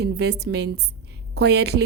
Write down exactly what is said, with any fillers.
investments quietly